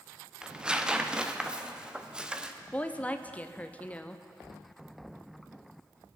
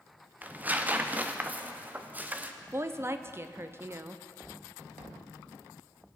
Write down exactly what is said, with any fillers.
Boys like to get hurt, you know.